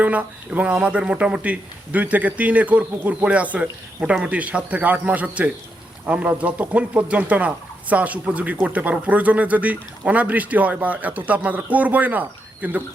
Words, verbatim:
না এবং আমাদের মোটামুটি দুই থেকে তিন একর পুকুর পড়ে আছে, মোটামুটি সাত থেকে আট মাস হচ্ছে আমরা যতক্ষণ পর্যন্ত না চাষ উপযোগী করতে পারবো। প্রয়োজনে যদি অনাবৃষ্টি হয় বা এত তাপমাত্রা করবোই না, কিন্তু